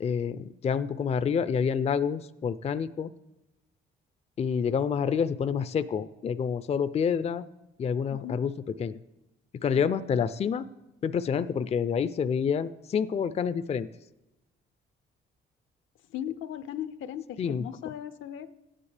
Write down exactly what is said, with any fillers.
eh, llegamos un poco más arriba y había lagos volcánicos y llegamos más arriba y se pone más seco y hay como solo piedra y algunos arbustos pequeños. Y cuando llegamos hasta la cima fue impresionante porque de ahí se veían cinco volcanes diferentes. ¿Cinco volcanes diferentes? Cinco. Qué hermoso debe ser ver.